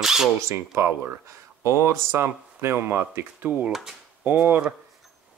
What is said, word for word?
closing power, or some pneumatic tool, or